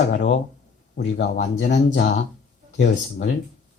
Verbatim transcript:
십자가로 우리가 완전한 자 되었음을